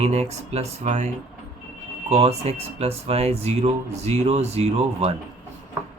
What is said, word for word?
sin x plus y, cos x plus y, zero, zero, zero, one.